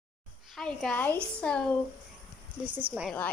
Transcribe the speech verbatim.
Hi guys, so this is my life.